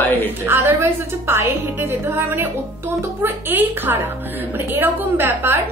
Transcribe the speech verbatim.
Otherwise হচ্ছে পায়ে হেঁটে যেতে হয়, মানে অত্যন্ত পুরো এই খাড়া, মানে এরকম ব্যাপার।